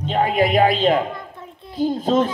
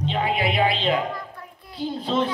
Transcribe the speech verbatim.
Ia, ia, ia, ia. quinze